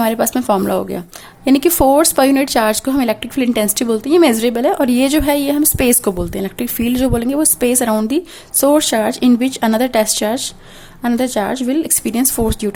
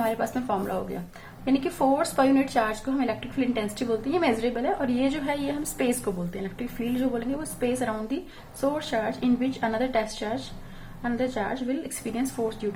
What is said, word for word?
हमारे पास में फॉर्मूला हो गया, यानी कि फोर्स पर यूनिट चार्ज को हम इलेक्ट्रिक फील्ड इंटेंसिटी बोलते हैं, ये मेजरेबल है। और ये जो है ये हम स्पेस को बोलते हैं, इलेक्ट्रिक फील्ड जो बोलेंगे वो space around the source charge in which another test charge another charge will experience force due